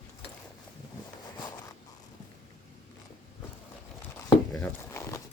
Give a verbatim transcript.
นะครับ